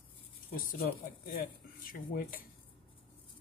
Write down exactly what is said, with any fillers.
Twist it up like that. It's your wick.